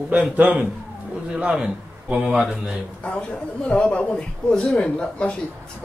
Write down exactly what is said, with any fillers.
Problem time. Who's the lemon? Come on, madam. I don't know about one. Who's the lemon? Not my shit.